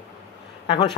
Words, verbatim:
এখন